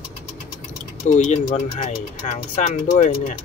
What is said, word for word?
ตู้เย็นวันไห่หางสั้นด้วยเนี่ย